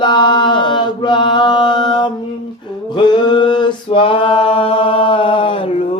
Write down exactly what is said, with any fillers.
la gloire reçoit le